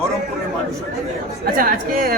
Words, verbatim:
বহরমপুরের মানুষের আচ্ছা আজকে